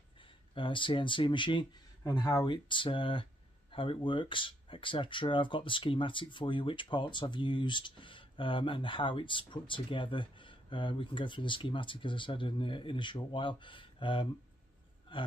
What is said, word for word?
uh, C N C machine and how it uh, how it works, et cetera. I've got the schematic for you, which parts I've used um, and how it's put together. Uh, we can go through the schematic, as I said, in, in a short while. Um,